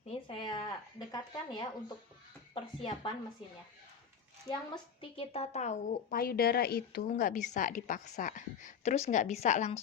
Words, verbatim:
Ini saya dekatkan ya untuk persiapan mesinnya. Yang mesti kita tahu, payudara itu nggak bisa dipaksa, terus nggak bisa langsung